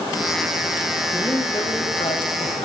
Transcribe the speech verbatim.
Nim Village Drive